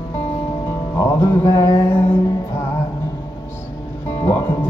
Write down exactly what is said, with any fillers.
All the vampires walking